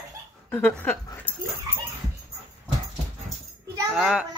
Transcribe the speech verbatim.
Ah.